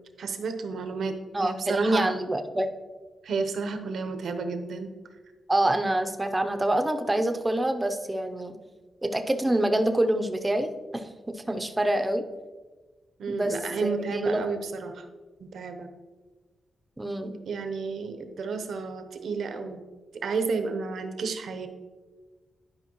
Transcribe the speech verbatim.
حاسبات ومعلومات هي اه كلميني بصراحة عنك بقى شوية. هي بصراحة كلية متعبة جدا. اه انا سمعت عنها طبعا، اصلا كنت عايزة ادخلها بس يعني اتأكدت ان المجال ده كله مش بتاعي فمش فارقة قوي. مم، لا بس هي متعبة قوي هي بصراحة، متعبة. مم. يعني الدراسة تقيلة قوي، عايزة يبقى ما عندكيش حياة.